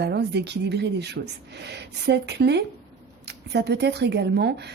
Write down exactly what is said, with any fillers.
balance, d'équilibrer les choses. Cette clé, ça peut être également